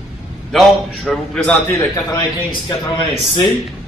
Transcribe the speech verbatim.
Donc, je vais vous présenter le quatre-vingt-quinze quatre-vingts C.